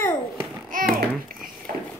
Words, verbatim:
Mm-hmm.